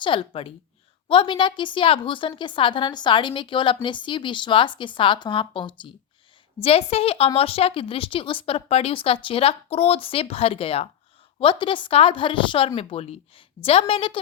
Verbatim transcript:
चल पड़ी। वह बिना किसी आभूषण के साधारण साड़ी में केवल अपने शिव विश्वास के साथ वहां पहुंची। जैसे ही अमरसिया की दृष्टि उस पर पड़ी, उसका चेहरा क्रोध से भर गया। वह तिरस्कार भरे स्वर में बोली, जब मैंने